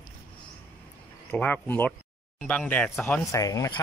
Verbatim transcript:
ตัวผ้าคลุมรถบังแดดสะท้อนแสงนะครับ